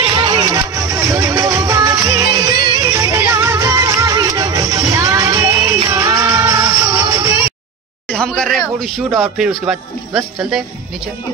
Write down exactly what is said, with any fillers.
हम कर रहे हैं फोटो शूट और फिर उसके बाद बस चलते हैं नीचे।